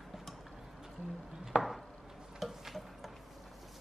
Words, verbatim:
음.